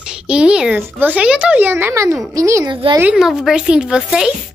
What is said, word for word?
E meninas, vocês já estão olhando, né, Manu? Meninas, olha de novo o bercinho de vocês.